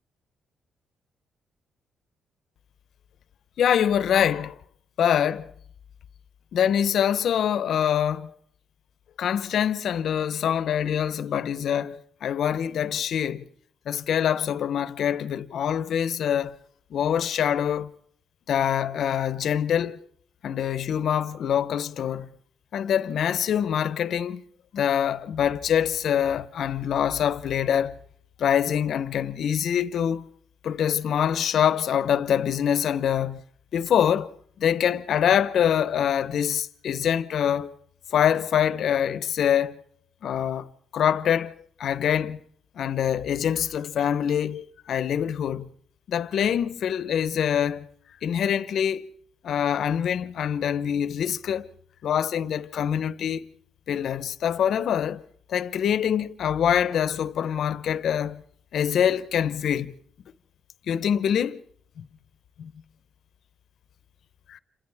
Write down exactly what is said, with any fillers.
Yeah, you were right. But then is also uh, constants and uh, sound ideals, but is uh, I worry that shape the scale up supermarket will always uh, overshadow the uh, gentle and uh, humor of local store and that massive marketing the budgets uh, and loss of leader pricing and can easily to put a small shops out of the business and uh, before they can adapt uh, uh, this isn't uh, firefight uh, it's a uh, corrupted again and uh, agents that family I livelihood the playing field is uh, inherently uh, unwin and then we risk losing that community pillars the forever the creating avoid the supermarket uh, Azale can feel you think believe